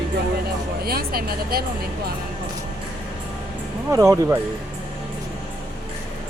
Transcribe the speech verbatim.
ရောင်းဆိုင်မှာတဲပုံလေးပွားမှာပေါ့ဟုတ်တော့ဟုတ်ဒီပါရေ